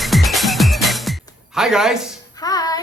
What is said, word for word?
Hi guys! Hi!